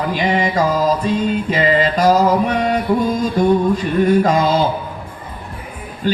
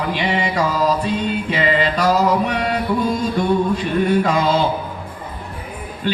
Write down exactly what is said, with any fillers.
年高几点到门古都是高。